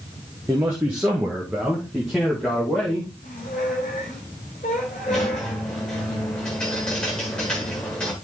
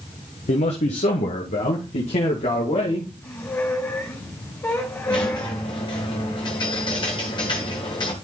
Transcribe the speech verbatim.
He must be somewhere about. He can't have got away.